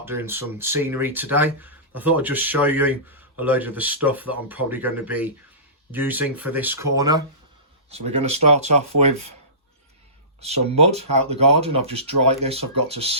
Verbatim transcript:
doing some scenery today. I thought I'd just show you a load of the stuff that I'm probably going to be using for this corner. So we're going to start off with some mud out the garden. I've just dried this. I've got to